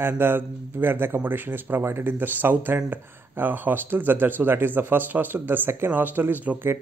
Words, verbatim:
and the, where the accommodation is provided in the south end uh, hostels. That, that, so that is the first hostel. The second hostel is located